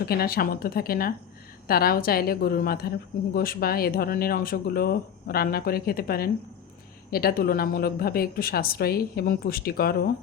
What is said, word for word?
কেনার সামর্থ্য থাকে না, তারাও চাইলে গরুর মাথার গোশ বা এ ধরনের অংশগুলো রান্না করে খেতে পারেন। এটা তুলনামূলকভাবে একটু সাশ্রয়ী এবং পুষ্টিকরও।